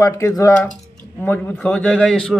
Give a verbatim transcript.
पाट के थोड़ा मजबूत हो जाएगा। इसको